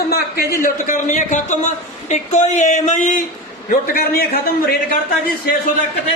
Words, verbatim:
ਧਮਾਕੇ ਦੀ ਲੁੱਟ ਕਰਨੀ ਹੈ ਖਤਮ, ਇੱਕੋ ਹੀ ਏਮ ਹੈ ਜੀ, ਲੁੱਟ ਕਰਨੀ ਹੈ ਖਤਮ। ਰੇਟ ਕਰਤਾ ਜੀ ਛੇ ਸੌ ਤੱਕ ਤੇ